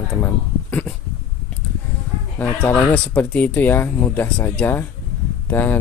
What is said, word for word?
teman-teman. Nah, caranya seperti itu ya, mudah saja. Dan